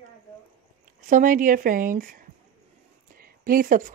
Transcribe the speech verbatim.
So my dear friends, please subscribe.